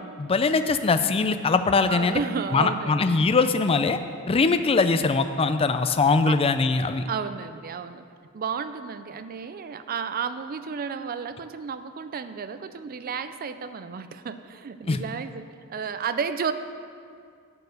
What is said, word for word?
భలే నచ్చేస్తుంది. ఆ సీన్‌లు కలపడాలు గాని అంటే మన మన హీరోల సినిమాలే రీమేక్‌ల్లా చేశారు మొత్తం అంతాను. ఆ సాంగులు గాని అవి. అవునండి. అవును. బావుంటుందండి. అంటే ఆహ్, ఆ మూవీ చూడడం వల్ల కొంచెం నవ్వుకుంటాం గదా! కొంచెం రిలాక్స్ అయితామనమాట. రిలాక్స్ ఆహ్, అదే జో